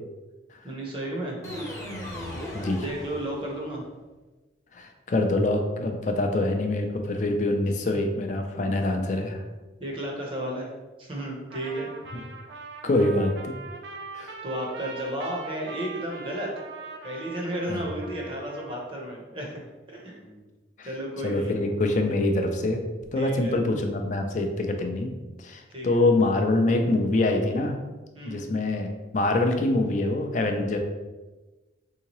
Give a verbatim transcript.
नहीं सोएगा मैं। जी। देख लो, लॉक कर दूंगा। कर दो लॉक, अब पता तो है नहीं मेरे को, पर फिर भी उन्नीस सौ एक मेरा फाइनल आंसर है। एक लाख का सवाल है। ठीक है। कोई बात नहीं। तो आपका जवाब है एकदम गलत। पहली जनगणना हुई थी अठारह सौ बहत्तर में। चलो कोई चलो नहीं। फिर एक क्वेश्चन मेरी तरफ से, थोड़ा ठीक है। सिंपल पूछूंगा मैं आपसे, इतने कठिन नहीं। ठीक है। तो मार्वल में एक मूवी आई थी ना, हम्म। जिसमें मार्वल की मूवी है वो, एवेंजर।